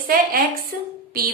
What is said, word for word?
से x p